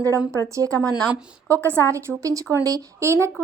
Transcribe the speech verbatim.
ఉండడం ప్రత్యేకమన్నా ఒక్కసారి చూపించుకోండి. ఈయనకు